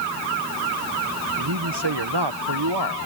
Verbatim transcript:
You even say you're not, for you are.